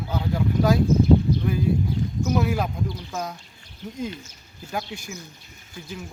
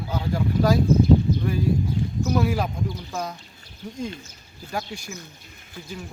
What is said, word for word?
arajar kendai rei kumangi lap hadu menta ni i kidak kisin kijing